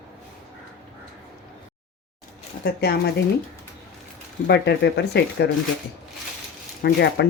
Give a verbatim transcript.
आता त्यामध्ये मी butter paper set करून घेते, म्हणजे आपण